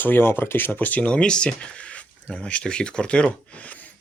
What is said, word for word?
своєму практично постійному місці. Бачите, вхід в квартиру.